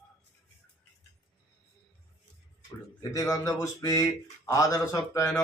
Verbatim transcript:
এতে গন্ধপুষ্পে আদর সপ্তাহে